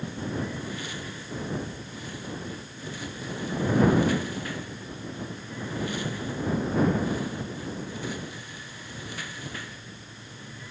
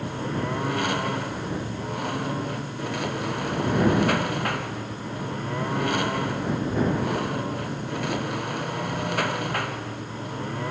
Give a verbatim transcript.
(no speech)